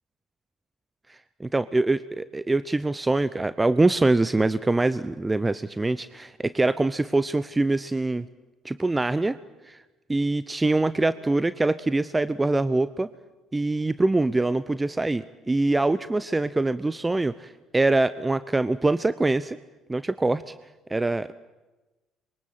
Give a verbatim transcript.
Então, eu eu eu tive um sonho, cara, alguns sonhos, assim, mas o que eu mais lembro recentemente é que era como se fosse um filme, assim, tipo Nárnia, e tinha uma criatura que ela queria sair do guarda-roupa e ir pro mundo, e ela não podia sair. E a última cena que eu lembro do sonho era uma cama, um plano de sequência, não tinha corte, era